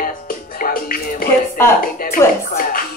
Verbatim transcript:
Piss up, twist.